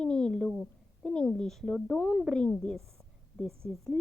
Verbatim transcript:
నీళ్ళు. దీని ఇంగ్లీష్లో don't drink this. This is